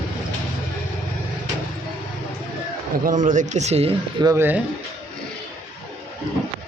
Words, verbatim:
এখন আমরা দেখতেছি এভাবে